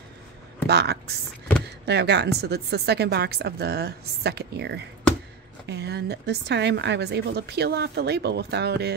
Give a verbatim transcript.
box that I've gotten. So that's the second box of the second year. And this time I was able to peel off the label without it